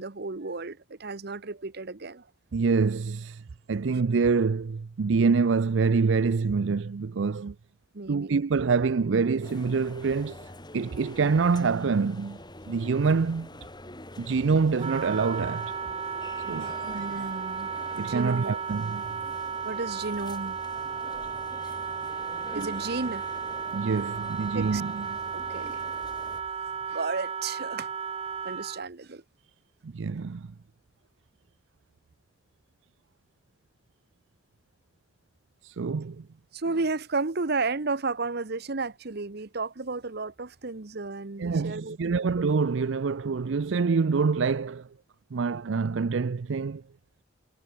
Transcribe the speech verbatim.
the whole world. It has not repeated again. Yes, I think their DNA was very very similar, because two Maybe. people having very similar prints, it, it cannot happen. The human genome does not allow that, so it Hmm. cannot Genome. happen. What is genome? Is it gene? Yes, the Fixed. gene. Okay. Got it. Understandable. Yeah. So, So we have come to the end of our conversation actually. We talked about a lot of things uh, and we shared yes, you never opinions. told, you never told. You said you don't like mark uh, content thing.